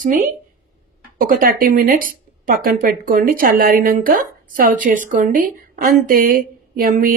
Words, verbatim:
ని ఒక thirty minutes పక్కన పెట్టుకోండి. చల్లారినాక సర్వ్ చేసుకోండి. అంతే, యమ్మీ